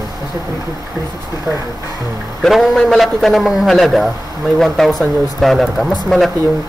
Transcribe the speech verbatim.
Kasi three sixty-five. Hmm. Pero kung may malaki ka namang halaga, may one thousand U S dollar ka, mas malaki yung